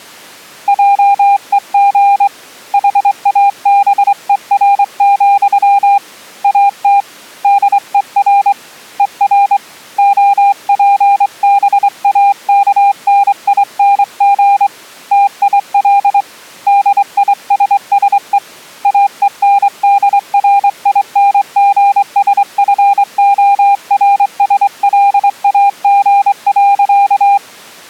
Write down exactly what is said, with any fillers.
(no speech)